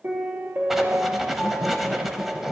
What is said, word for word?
(no speech)